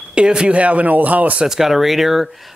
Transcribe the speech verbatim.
If you have an old house that's got a radiator